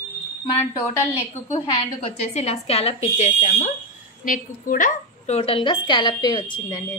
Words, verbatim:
మనం total neck హ్యాండ్కి వచ్చేసి ఇలా స్కాలప్ ఇచ్చేసాము. నెక్ కూడా టోటల్గా స్కాలప్పే వచ్చిందండి.